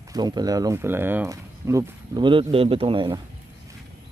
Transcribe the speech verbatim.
ลงไปแล้วลงไปแล้วรูปดูว่าเดินไปตรงไหนนะ